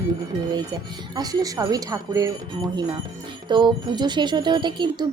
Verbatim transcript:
বিভূতি হয়ে যায়। আসলে সবই ঠাকুরের মহিমা। তো পুজো শেষ হতে হতে কিন্তু